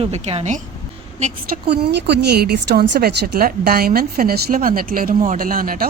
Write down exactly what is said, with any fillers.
രൂപയ്ക്കാണേ. Next കുഞ്ഞു കുഞ്ഞു A D stones വെച്ചിട്ടുള്ള ഡയമണ്ട് ഫിനിഷിൽ വന്നിട്ടുള്ള ഒരു മോഡലാണ് കേട്ടോ.